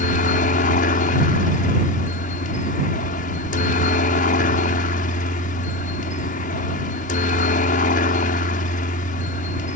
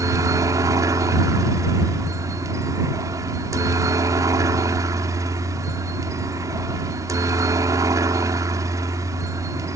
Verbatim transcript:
(no speech)